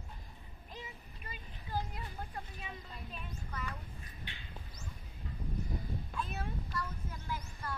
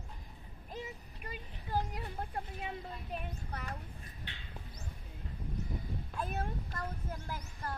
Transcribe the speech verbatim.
Ayun, mo sa pinambuteng paus. Ayun, paus sa basta.